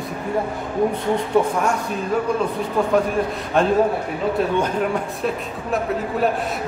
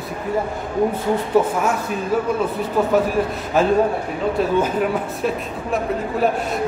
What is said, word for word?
Ni siquiera un susto fácil, luego los sustos fáciles ayudan a que no te duermas. Aquí con la película